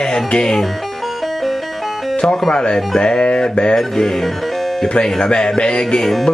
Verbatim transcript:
Bad game. Talk about a bad, bad game. You're playing a bad, bad game.